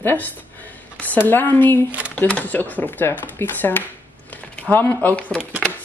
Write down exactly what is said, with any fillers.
rest. Salami, dus het is ook voor op de pizza. Ham ook voor op de pizza.